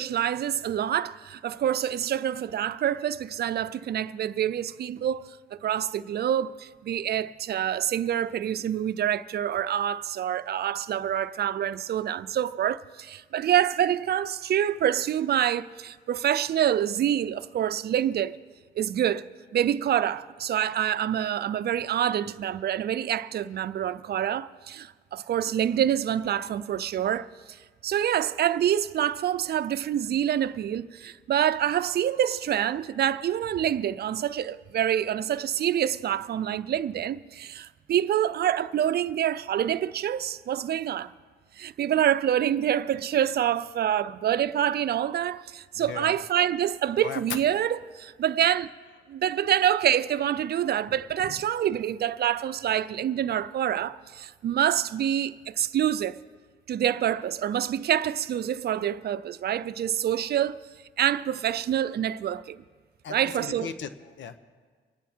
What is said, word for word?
socializes a lot. Of course, so Instagram for that purpose, because I love to connect with various people across the globe, be it uh, singer, producer, movie director, or arts, or arts lover, or traveler, and so on and so forth. But yes, when it comes to pursue my professional zeal, of course, LinkedIn is good. Maybe Quora. So I, I, I'm a I'm a very ardent member and a very active member on Quora. Of course, LinkedIn is one platform for sure. So yes, and these platforms have different zeal and appeal, but I have seen this trend that even on LinkedIn, on such a very on a, such a serious platform like LinkedIn, people are uploading their holiday pictures. What's going on? People are uploading their pictures of uh, birthday party and all that. So Yeah. I find this a bit Wow. weird, but then but but then okay if they want to do that. But but I strongly believe that platforms like LinkedIn or Quora must be exclusive to their purpose, or must be kept exclusive for their purpose, right? Which is social and professional networking, And right? For so facilitated. Yeah.